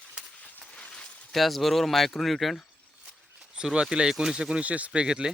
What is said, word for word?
त्याचबरोबर मायक्रोन्यूट्रंट सुरुवातीला एकोणीस एकोणीसचे स्प्रे घेतले.